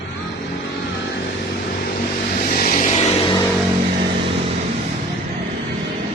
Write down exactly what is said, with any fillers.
(no speech)